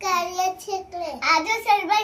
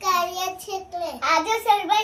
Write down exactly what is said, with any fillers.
કાર્ય છે એટલે આજે સરભાઈ